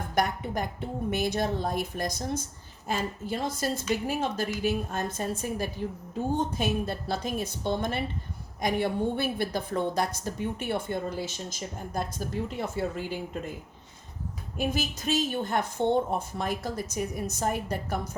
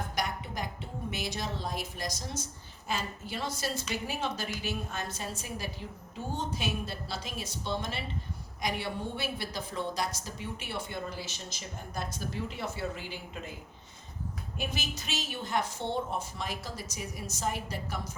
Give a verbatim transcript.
back to back two major life lessons. And you know, since beginning of the reading, I'm sensing that you do think that nothing is permanent and you're moving with the flow. That's the beauty of your relationship, and that's the beauty of your reading today. In week three, you have four of Michael. It says inside that come from